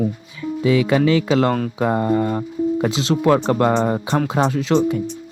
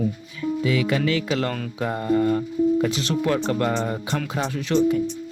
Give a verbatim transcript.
te kane kalong ka ka ji support ka ba kham khra shu shu ken